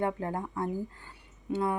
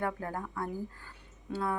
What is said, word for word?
आपल्याला आणि